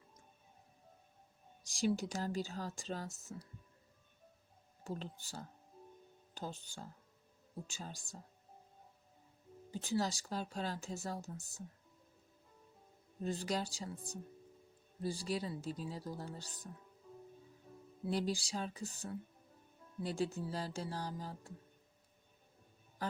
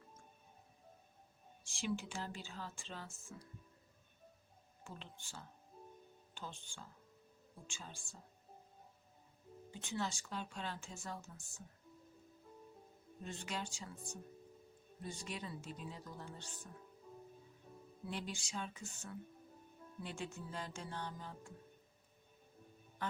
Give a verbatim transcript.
Şimdiden bir hatırasın. Bulutsa, tozsa, uçarsa. Bütün aşklar paranteze alınsın. Rüzgar çanısın, rüzgarın diline dolanırsın. Ne bir şarkısın, ne de dinlerde name adın.